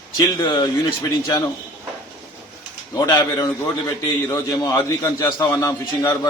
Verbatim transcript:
Chilled units పెట్టించాను. నూట యాభై రెండు కోట్లు పెట్టి ఈ రోజేమో ఆధునీకరణ చేస్తామన్నాం ఫిషింగ్ హార్బర్.